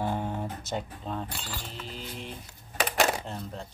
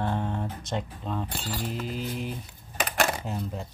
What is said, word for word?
cek lagi. Ayan, berat